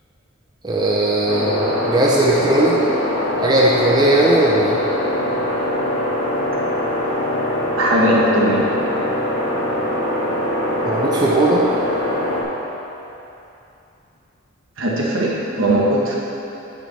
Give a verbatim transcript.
آه، جهاز إلكتروني، حاجة إلكترونية يعني ولا إيه؟ حاجة إلكترونية. موجود في الأوضة. هتفرق موجود.